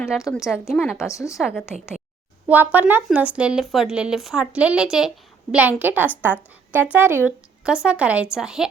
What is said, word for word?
चॅनलवर तुमचं अगदी मनापासून स्वागत आहे। वापरण्यात नसलेले पडलेले फाटलेले जे ब्लँकेट असतात त्याचा रियूज कसा करायचा हे